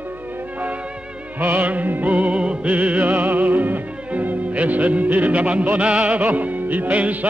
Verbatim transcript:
Angustia de sentirme abandonado y pensar